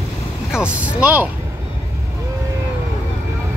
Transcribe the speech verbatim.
Look how slow.